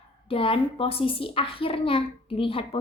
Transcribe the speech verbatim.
Dan posisi akhirnya, dilihat